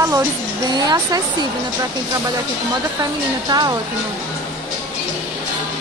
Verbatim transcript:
Valores bem acessíveis, né? Para quem trabalha aqui com moda feminina, tá ótimo.